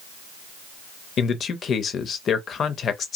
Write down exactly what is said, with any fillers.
In the two cases, their contexts